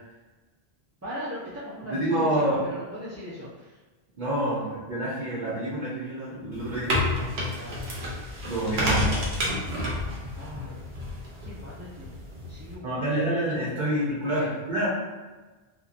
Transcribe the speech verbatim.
Yo digo, no, espionaje, la película que vi el otro el otro día. Estuvo muy bien. Ah, qué mal, dale. Sí, No, dale, dale, dale, estoy vinculado.